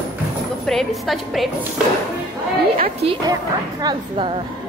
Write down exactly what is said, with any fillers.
No Previs, tá de Previs. E aqui é a casa.